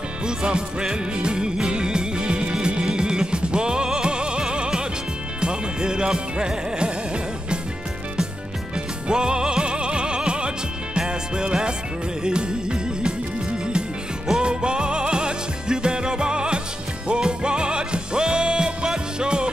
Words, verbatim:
bosom friend. Watch, come ahead of prayer. Watch as well as pray. Oh, watch, you better watch. Oh, watch, oh, watch your